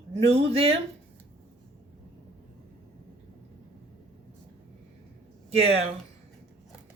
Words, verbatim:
knew them. Yeah.